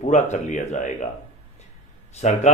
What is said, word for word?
पूरा कर लिया जाएगा। सरकार